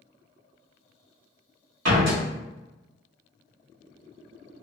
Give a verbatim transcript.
(no speech)